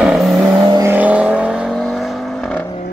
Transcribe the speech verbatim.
(no speech)